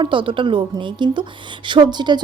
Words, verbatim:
ততটা লোভ নেই, কিন্তু সবজিটা